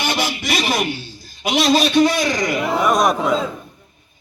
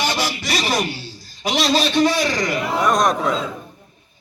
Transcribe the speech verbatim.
مرحبا بكم. الله أكبر. الله أكبر.